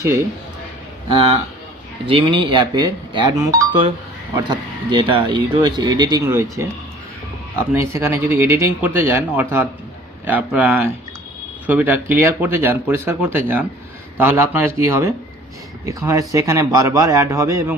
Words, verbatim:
হচ্ছে জেমিনি অ্যাপের অ্যাড মুক্ত অর্থাৎ যেটা রয়েছে এডিটিং রয়েছে, আপনি সেখানে যদি এডিটিং করতে যান অর্থাৎ আপনার ছবিটা ক্লিয়ার করতে যান, পরিষ্কার করতে যান, তাহলে আপনার কী হবে, এখানে সেখানে বারবার অ্যাড হবে এবং